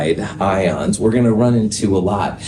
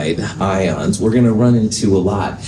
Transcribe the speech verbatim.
ions we're going to run into a lot.